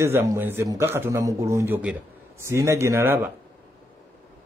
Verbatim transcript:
Eza mwenze mugaka tona mugulu njogera. Sina gye nalaba.